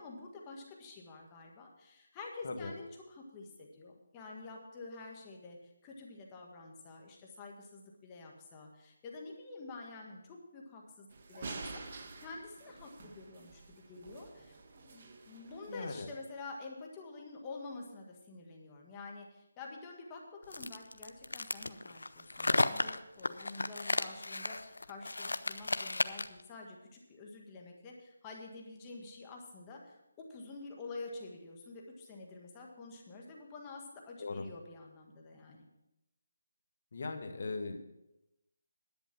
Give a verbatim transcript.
ama burada başka bir şey var galiba. Herkes Tabii. kendini çok haklı hissediyor. Yani yaptığı her şeyde kötü bile davransa, işte saygısızlık bile yapsa ya da ne bileyim ben yani hani çok büyük haksızlık bile yapsa kendisini haklı görüyormuş gibi geliyor. Bunda işte Yani. mesela empati olayının olmamasına da sinirleniyorum. Yani ya bir dön bir bak bakalım belki gerçekten sen hata yapıyorsun. Bence o bunun da hani karşılığında karşı tarafı kırmak yerine belki sadece küçük bir özür dilemekle halledebileceğin bir şeyi aslında upuzun bir olaya çeviriyorsun ve üç senedir mesela konuşmuyoruz ve bu bana aslında acı Doğru. veriyor bir anlamda da yani. Yani, eee